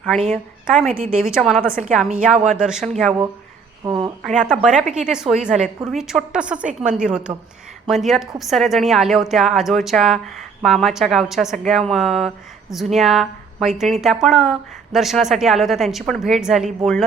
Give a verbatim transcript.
आणि काय माहिती देवीच्या मनात असेल की आम्ही यावं, दर्शन घ्यावं. आणि आता बऱ्यापैकी इथे सोयी झाल्यात. पूर्वी छोटंसंच एक मंदिर होतं. मंदिरात खूप साऱ्या जणी आल्या होत्या. आजोळच्या मामाच्या गावच्या सगळ्या म जुन्या मैत्रिणी त्या पण दर्शनासाठी आल्या होत्या. त्यांची पण भेट झाली, बोलणं